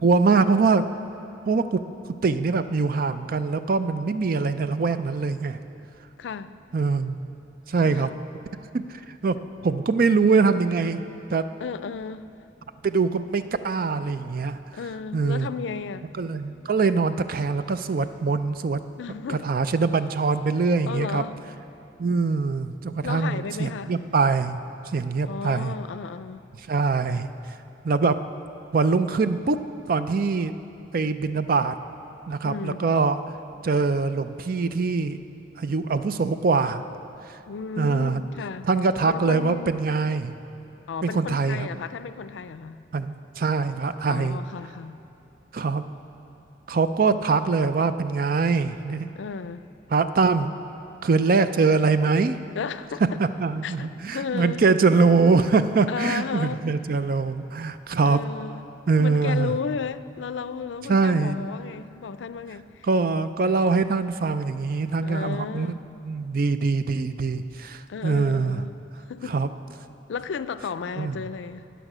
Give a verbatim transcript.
กลัวมากเพราะว่าเพราะว่ากุกุฏิเนี่ยแบบอยู่ห่างกัน แล้วก็มันไม่มีอะไรในละแวกนั้นเลยไงค่ะเออใช่ครับก็ผมก็ไม่รู้จะทำยังไงแต่เออเออไปดูก็ไม่กล้าอะไรอย่างเงี้ยเออเออแล้วทำไงอ่ะก็เลยก็เลยนอนตะแคงแล้วก็สวดมนต์สวดคาถาชินบัญชรไปเรื่อยออ๋อเหรอย่างเงี้ยครับอืมจนกระทั่งแล้วหายไปไหมเสียงคะเงียบไปเสียงเงียบอ๋อไปอ๋ออ๋อใช่แล้วแบบวันรุ่งขึ้นปุ๊บตอนที่ไปบิณฑบาตนะครับอืมแล้วก็เจอหลวงพี่ที่อายุอาวุโสกว่าอือ่มาค่ะท่านก็ทักเลยว่าเป็นไงอ๋อเป็นคนเป็นคนไทยครับ ยเหรอคะท่านเป็นคนไทยเหรอคะมันใช่พระไทอ๋อยค่ะค่ะครับเขาก็ทักเลยว่าเป็นไงเออพระตั้มคืนแรกเจออะไรไหม เออเอเหมือนแกอจะรู้ เออ เหมือนแกจะรู้คเอรับอเอมันแกรู้อใช่ไหมแล้วเราแล้วมันใช่แกบอกว่าไงบอกท่านว่าไงก็ก็เล่าให้ท่านฟังอย่างนี้ท่านเอก็บอกออืมดีดีดีดีเออเอเอออครับแล้วคืนต่อๆมาเจออะไรอะ